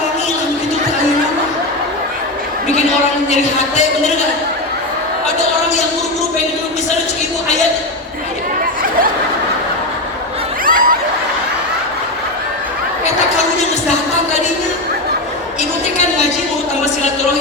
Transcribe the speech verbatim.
Orang yang begitu kaya, bikin orang nyeri hati, bener gak? Ada orang yang buru-buru pengen duduk di sana, cek ibu ayat. Eta karunya geus datang tadinya. Ibu teh kan ngaji mau tambah silaturahmi.